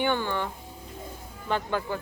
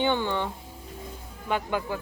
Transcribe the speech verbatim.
Mu? Bak bak bak.